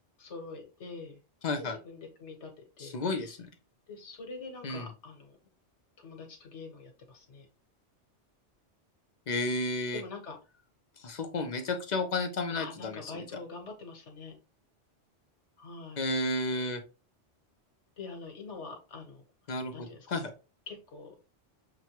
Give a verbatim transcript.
揃えて、はいはい。自分で組み立てて。すごいですね。で、それでなんか、うん、あの、友達とゲームをやってますね。へえ。でもなんか、パソコンめちゃくちゃお金貯めないとダメですね。なんかバイトを頑張ってましたね。はい。へえ。で、あの、今は、あの、なるほど。はいはい。結構、